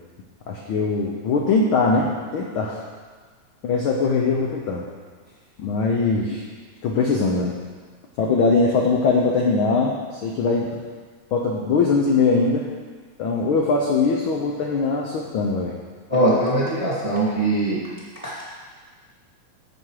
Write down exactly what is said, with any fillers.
Acho que eu vou tentar, né? Tentar. Com essa correria eu vou tentar. Mas tô precisando, né? Faculdade ainda falta um bocadinho para terminar. Sei que vai. Falta dois anos e meio ainda. Então, ou eu faço isso ou vou terminar surtando, velho. Ó, tem uma medicação que